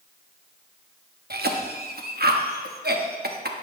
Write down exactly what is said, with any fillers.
(no speech)